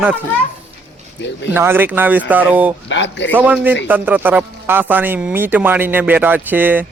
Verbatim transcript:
નથી। નાગરિકના વિસ્તારો સંબંધિત તંત્ર તરફ આશાની મીટ માંડીને બેઠા છે।